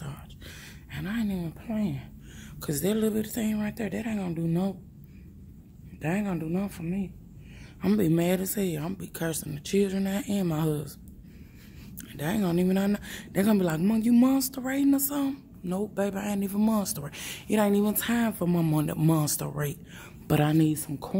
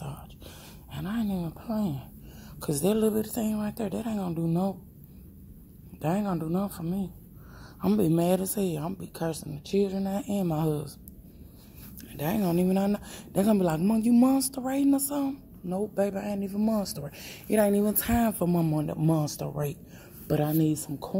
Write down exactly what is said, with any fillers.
thoughts. And I ain't even playing. Because that little bit of thing right there, that ain't going to do no. That ain't going to do nothing for me. I'm going to be mad as hell. I'm going to be cursing the children out and my husband. And they ain't going to even know. They're going to be like, Mom, you monsterating or something? Nope, baby, I ain't even monsterating. It ain't even time for my monster rate. But I need some corn.